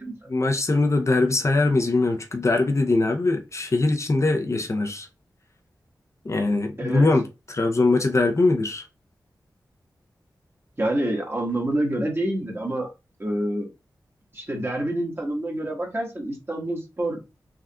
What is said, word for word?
Maçlarını da derbi sayar mıyız bilmiyorum. Çünkü derbi dediğin abi şehir içinde yaşanır. Yani Evet. bilmiyorum, Trabzon maçı derbi midir? Yani anlamına göre değildir ama e, işte derbinin tanımına göre bakarsan İstanbulspor